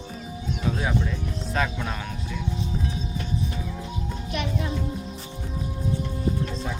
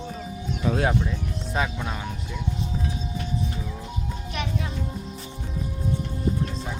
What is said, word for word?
હવે આપણે શાક બનાવવાનું છે. તો શાક